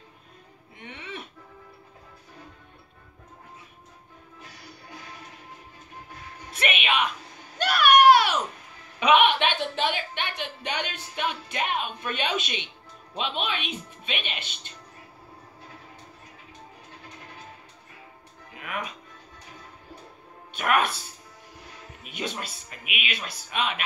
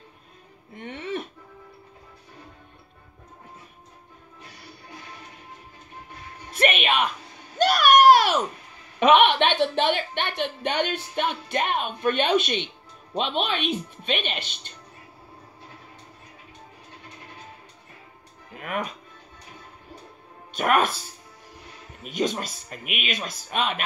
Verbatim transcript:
Mm. See ya! No! Oh, that's another, that's another stuck down for Yoshi. One more, he's finished. Yeah. Yes! I need to use my, I need to use my, oh, no.